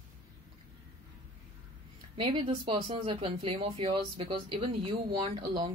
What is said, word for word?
Maybe this person is a twin flame of yours, because even you want a long